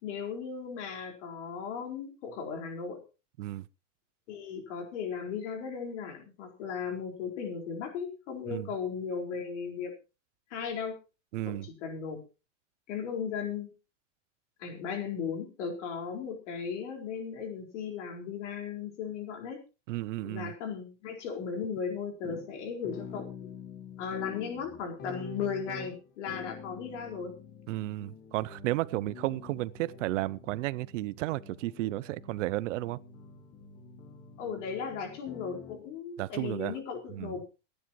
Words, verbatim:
Nếu như mà có hộ khẩu ở Hà Nội Ừ. thì có thể làm visa rất đơn giản, hoặc là một số tỉnh ở phía Bắc ý, không yêu Ừ. cầu nhiều về việc khai đâu. Cậu Ừ. chỉ cần nộp căn cước công dân, ảnh ba nhân bốn. Tớ có một cái bên agency làm visa siêu nhanh gọn đấy, Ừ. Ừ. Ừ. giá tầm hai triệu mấy một người thôi. Tớ sẽ gửi cho cậu. À, làm nhanh lắm, khoảng tầm mười ngày là đã có visa rồi. Ừ. Còn nếu mà kiểu mình không không cần thiết phải làm quá nhanh ấy thì chắc là kiểu chi phí nó sẽ còn rẻ hơn nữa đúng không? Ồ, đấy là giá chung rồi cũng, Giá tại chung vì được nếu à? như cậu tự Ừ. nộp